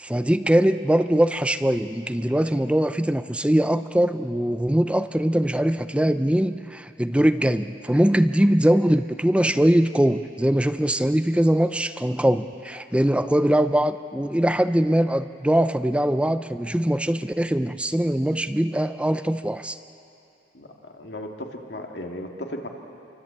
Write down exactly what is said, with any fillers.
فدي كانت برضو واضحة شوية. يمكن دلوقتي الموضوع بقى فيه تنافسية أكتر وغموض أكتر، أنت مش عارف هتلاعب مين الدور الجاي، فممكن دي بتزود البطولة شوية قوة، زي ما شفنا السنة دي في كذا ماتش كان قوي لأن الأقوياء بيلعبوا بعض وإلى حد ما الضعفاء بيلعبوا بعض، فبنشوف ماتشات في الآخر محصلة إن الماتش بيبقى ألطف وأحسن. انا بتفق مع يعني بتفق مع